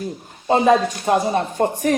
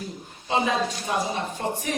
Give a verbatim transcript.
you under the two thousand fourteen